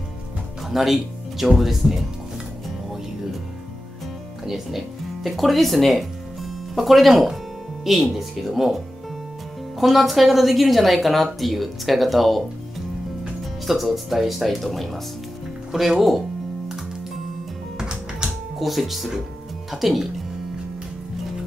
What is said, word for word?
かなり丈夫ですね。こういう感じですね。でこれですね、まあ、これでもいいんですけども、こんな使い方できるんじゃないかなっていう使い方を一つお伝えしたいと思います。これをこう設置する。縦に